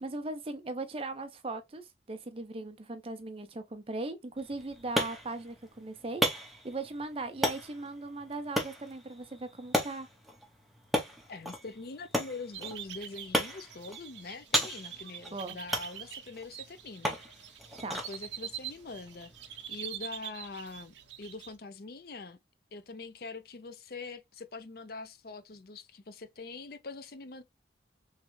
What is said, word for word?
Mas eu vou fazer assim, eu vou tirar umas fotos desse livrinho do Fantasminha que eu comprei, inclusive da página que eu comecei, e vou te mandar. E aí te mando uma das aulas também pra você ver como tá. É, mas termina primeiro os, os desenhinhos todos, né? Termina primeiro. Oh. Da aula, primeiro você termina. Tá. Coisa que você me manda. E o da e o do Fantasminha, eu também quero que você... Você pode me mandar as fotos dos que você tem, e depois você me manda